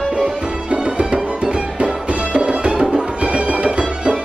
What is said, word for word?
(no speech)